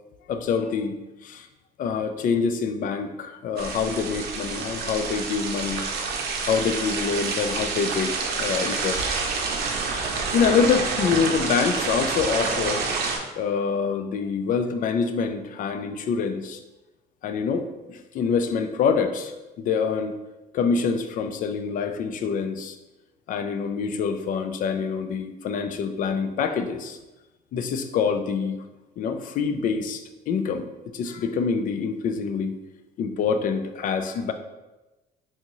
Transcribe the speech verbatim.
observe the uh, changes in bank, uh, how they make money, how, how they give money, how they give loans, and how they take uh, interest. In another thing, you know, the banks also offer uh, the wealth management and insurance and you know investment products. They earn commissions from selling life insurance and you know mutual funds and you know the financial planning packages. This is called the you know fee based income, which is becoming the increasingly important as